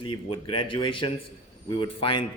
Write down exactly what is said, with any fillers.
would graduations, we would find